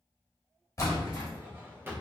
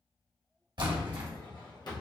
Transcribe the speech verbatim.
(no speech)